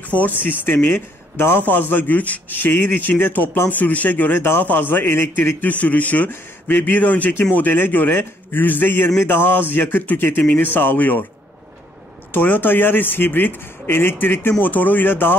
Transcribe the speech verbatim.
Force sistemi daha fazla güç, şehir içinde toplam sürüşe göre daha fazla elektrikli sürüşü ve bir önceki modele göre yüzde yirmi daha az yakıt tüketimini sağlıyor. Toyota Yaris hibrit elektrikli motoruyla daha